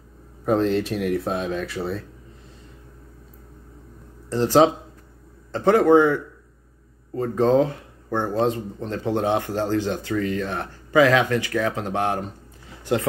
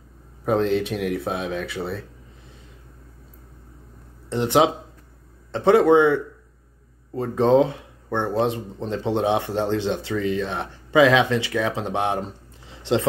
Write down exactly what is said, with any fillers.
Probably eighteen eighty-five, actually. And it's up. I put it where it would go, where it was when they pulled it off, so that leaves that three, uh, probably a half inch gap on the bottom. So I